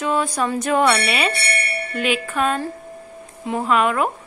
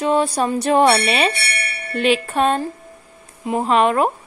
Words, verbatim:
તો સમજો અને લેખન મુહાવરો